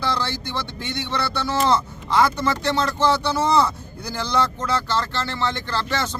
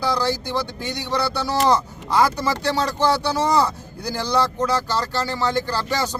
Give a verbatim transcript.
ರೈತ ಇವತ್ತು ಬೀದಿಗೆ ಬರತಾನೋ, ಆತ್ಮಹತ್ಯೆ ಮಾಡ್ಕೋತಾನೋ, ಇದನ್ನೆಲ್ಲ ಕೂಡ ಕಾರ್ಖಾನೆ ಮಾಲೀಕರು ಅಭ್ಯಾಸ